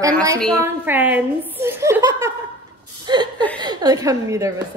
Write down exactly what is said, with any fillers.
And lifelong friends. I like how neither of us